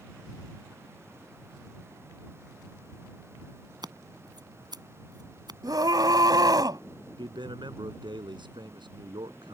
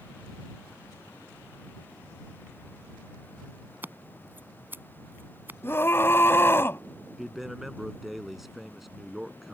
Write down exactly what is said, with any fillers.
He'd been a member of Daly's famous New York company.